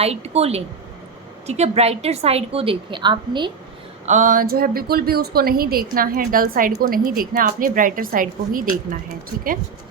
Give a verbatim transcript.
Light को लें, ठीक है, ब्राइटर साइड को देखें। आपने आ, जो है बिल्कुल भी उसको नहीं देखना है, डल साइड को नहीं देखना है, आपने ब्राइटर साइड को ही देखना है, ठीक है।